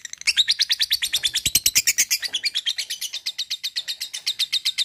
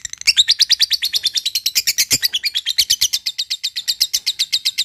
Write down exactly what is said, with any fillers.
(no speech)